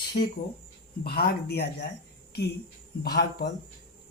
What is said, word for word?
छः को भाग दिया जाए कि भागफल